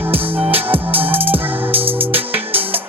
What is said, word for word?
(no speech)